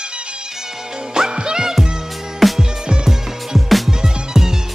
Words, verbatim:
(no speech)